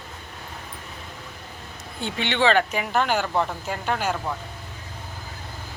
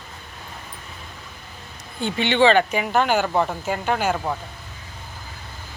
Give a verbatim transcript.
ఈ పిల్లి కూడా తింటాం నిద్రపోవటం తింటాం నిద్రపోవటం.